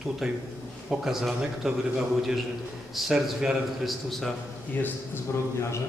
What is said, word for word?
tutaj pokazane, kto wyrywa młodzieży z serc wiarę w Chrystusa, jest zbrodniarzem.